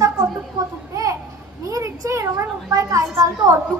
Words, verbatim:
కొట్టుకుపోతుంటే మీరిచ్చే ఇరవై ముప్పై కాగితాలతో ఒడ్డు